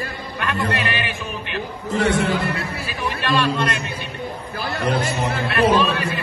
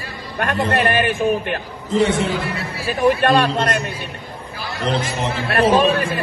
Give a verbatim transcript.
Vähän kokeile eri suuntia. Yleisöllä. Sit uit jalat paremmin sinne. Volkswagen.